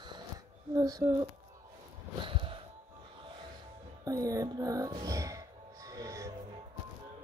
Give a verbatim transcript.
Nasıl? Ayarlar.